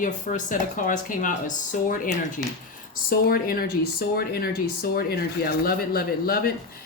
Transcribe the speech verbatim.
Your first set of cards came out as Sword Energy. Sword Energy, Sword Energy, Sword Energy. I love it, love it, love it.